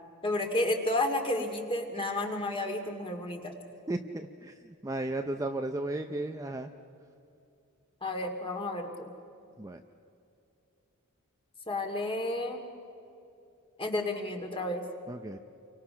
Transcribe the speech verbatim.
Lo peor es que de todas las que dijiste, nada más no me había visto mujer bonita. Imagínate, o sea, por eso güey que, ajá, A ver, vamos a ver tú. bueno. Sale entretenimiento otra vez. Ok.